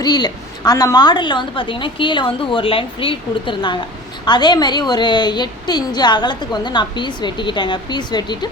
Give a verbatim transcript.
ஃப்ரீல் அந்த மாடலில் வந்து பார்த்திங்கன்னா கீழே வந்து ஒரு லைன் ஃப்ரீ கொடுத்துருந்தாங்க. அதேமாரி ஒரு எட்டு இன்ச்சு அகலத்துக்கு வந்து நான் பீஸ் வெட்டிக்கிட்டேங்க. பீஸ் வெட்டிட்டு